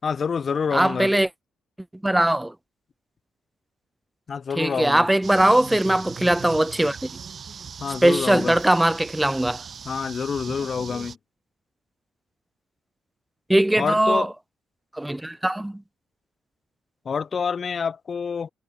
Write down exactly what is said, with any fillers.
हाँ जरूर जरूर आप आऊंगा। पहले एक बार आओ। हाँ जरूर ठीक है, आऊंगा। आप एक बार आओ, फिर मैं आपको खिलाता हूँ अच्छी वाली। हाँ जरूर स्पेशल आऊंगा। तड़का मार के खिलाऊंगा। हाँ जरूर जरूर आऊंगा मैं। ठीक है, तो और तो अभी चलता हूँ। और तो और मैं आपको